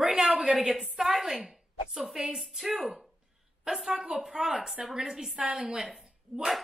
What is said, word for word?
Right now, we gotta get to styling. So phase two, let's talk about products that we're gonna be styling with. What